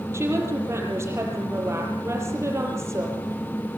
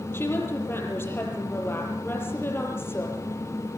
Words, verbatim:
She lifted Ventnor's head from her lap, rested it on the sill.